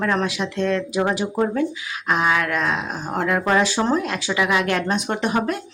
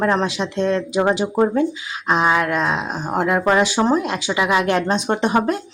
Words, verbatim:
আমার সাথে যোগাযোগ করবেন। আর অর্ডার করার সময় একশো টাকা আগে অ্যাডভান্স করতে হবে।